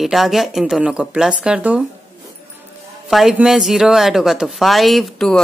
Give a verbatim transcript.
Eight आ गया, इन दोनों को प्लस कर दो। फाइव में जीरो ऐड होगा तो फाइव, टू